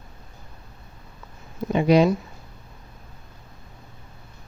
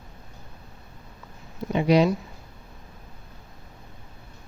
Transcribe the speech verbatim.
again